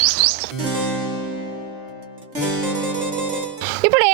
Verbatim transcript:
ఇప్పుడు